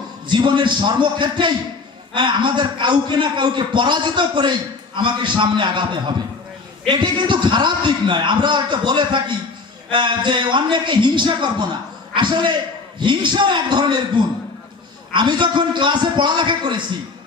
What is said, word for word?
জীবনের সর্বক্ষেত্রেই আমাদের কাউকে না কাউকে পরাজিত করেই আমাকে সামনে আগাতে হবে। এটি কিন্তু খারাপ দিক নয়। আমরা হয়তো বলে থাকি যে অন্যকে হিংসা করব না, আসলে হিংসাও এক ধরনের গুণ। আমি যখন ক্লাসে পড়ালেখা করেছি